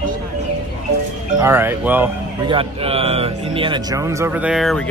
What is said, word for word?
All right, well, we got uh, Indiana Jones over there. We got